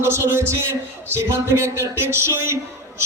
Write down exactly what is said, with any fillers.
দশা রয়েছে, সেখান থেকে একটা টেকসই